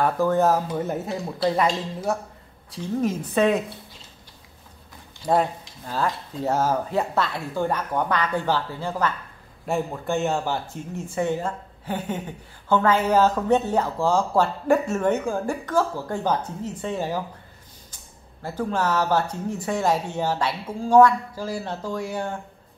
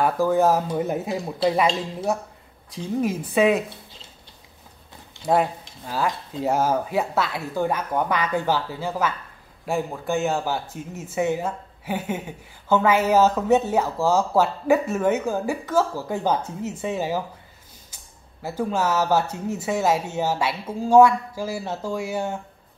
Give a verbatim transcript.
à, tôi à, mới lấy thêm một cây Lightlink nữa chín nghìn C đây. Đấy, thì uh, hiện tại thì tôi đã có ba cây vợt rồi nha các bạn. Đây một cây uh, vợt chín nghìn C nữa. Hôm nay uh, không biết liệu có quật đứt lưới, đứt cước của cây vợt chín nghìn C này không. Nói chung là vợt chín nghìn C này thì uh, đánh cũng ngon, cho nên là tôi uh,